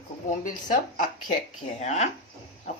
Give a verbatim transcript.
बोंबील सब अख्खे अख्खे हैं। हाँ